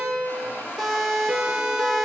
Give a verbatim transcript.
(no speech)